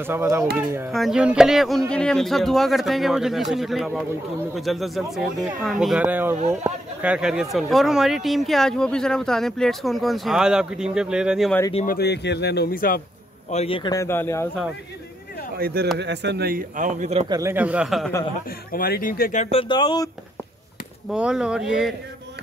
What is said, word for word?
था वो भी नहीं आया। हाँ जी, उनके लिए उनके लिए हम सब दुआ करते हैं कि वो जल्दी से निकले, उनकी उनको जल्द से जल्द सेहत दे, वो घर है और वो खैर खैरियत से उनके। और हमारी टीम के आज वो भी जरा बता दें प्लेयर्स कौन कौन से हैं। आज आपकी टीम के प्लेयर हैं। हमारी टीम में तो ये खेल रहे हैं नोमी साहब और ये खड़े हैं दानियाल साहब। इधर ऐसा नहीं, आप अपनी तरफ कर लें कैमरा। हमारी टीम के कैप्टन दाऊद बॉल और ये